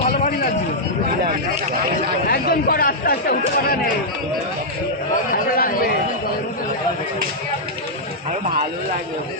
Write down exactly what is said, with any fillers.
ভালো বাড়ি লাগছে একজন পর আস্তে আস্তে উঠে পারা নেই ভালো লাগবে আরো ভালো লাগবে।